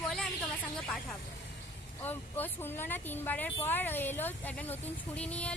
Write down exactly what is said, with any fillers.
বলে আমি তোমার সঙ্গে পাঠাবো। ও ও শুনলো না, তিনবারের পর এলো, একটা নতুন ছুরি নিয়ে